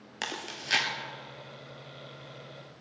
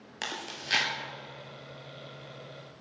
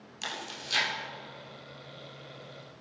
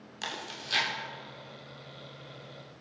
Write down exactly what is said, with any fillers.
(no speech)